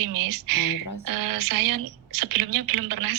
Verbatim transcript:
Miss. Uh, saya sebelumnya belum pernah